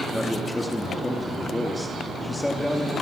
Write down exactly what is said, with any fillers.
That was interesting. She sat down and